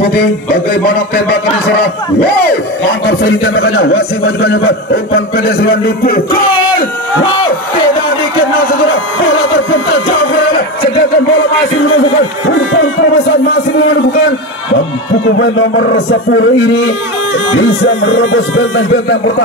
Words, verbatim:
putih bagaimana tembakan diserang. Wow, mantap sekali tembakannya. Wasit menunjukkan umpan pendek serangan dipukul. Wow, tidak dikenal segera. Bola terputar jauh berada. Sedangkan bola masih menunjukkan umpan terobosan masih menunjukkan. Dan pukul nomor sepuluh ini bisa merebus benteng-benteng pertahanan.